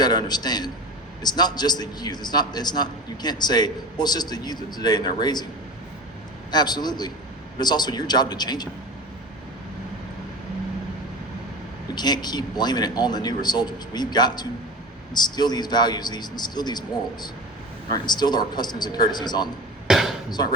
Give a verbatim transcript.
got to understand, it's not just the youth. It's not, it's not, you can't say, well, it's just the youth of today and they're raising. Absolutely. But it's also your job to change it. We can't keep blaming it on the newer soldiers. We've got to instill these values, these instill these morals, right? Instill our customs and courtesies on them. So